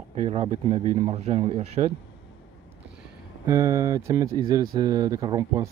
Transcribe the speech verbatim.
في رابط ما بين مرجان والإرشاد. آه تمت إزالة داك الرومبوان